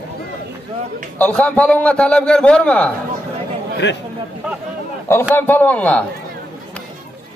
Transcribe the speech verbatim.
Ilham Palvonga talabgor bormi? Ilham Palvonga